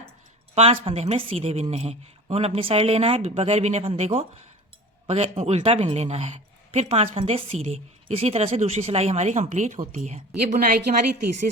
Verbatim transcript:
पांच फंदे हमने सीधे बिनने हैं। ऊन अपनी साइड लेना है, बगैर बिने फंदे को बगैर उल्टा बिन लेना है, फिर पांच फंदे सीधे। इसी तरह से दूसरी सिलाई हमारी कंप्लीट होती है। ये बुनाई की हमारी तीसरी